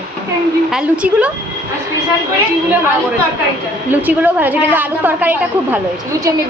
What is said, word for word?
আর লুচিগুলো লুচিগুলো ভালো হয়েছে, কিন্তু আলুর তরকারিটা খুব ভালো হয়েছে।